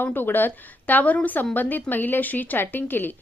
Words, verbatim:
Account उघडत त्यावरून संबंधित महिलेशी चॅटिंग केली।